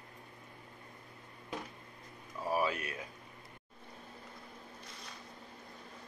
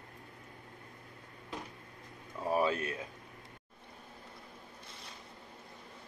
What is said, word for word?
Oh yeah.